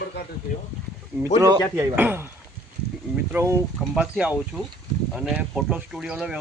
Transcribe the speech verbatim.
મિત્રો ક્યાંથી આવ્યા? મિત્રો હું ખંભાતથી આવું છું અને ફોટો સ્ટુડિયોનો